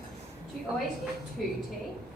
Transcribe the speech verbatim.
Do you always use two teeth?